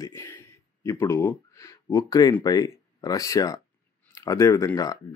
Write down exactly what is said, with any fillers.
ఇప్పుడు ఉక్రెయిన్పై రష్యా, అదేవిధంగా